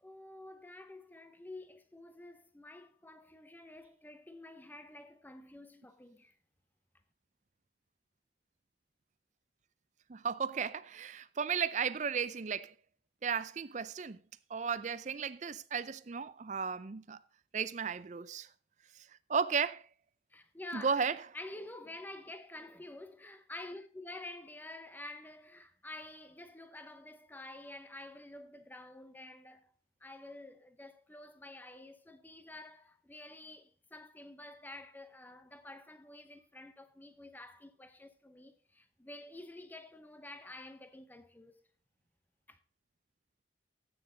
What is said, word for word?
Oh, that instantly exposes my confusion is tilting my head like a confused puppy. Okay. For me, like eyebrow raising, like they're asking question or they're saying like this. I'll just you know um uh, raise my eyebrows. Okay, go Yeah, ahead. and you know, when I get confused, I look here and there and I just look above the sky and I will look the ground and I will just close my eyes. So these are really some symbols that uh, the person who is in front of me, who is asking questions to me, will easily get to know that I am getting confused.